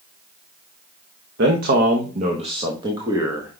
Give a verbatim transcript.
Then Tom noticed something queer.